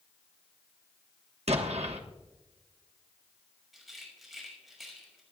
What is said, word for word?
(no speech)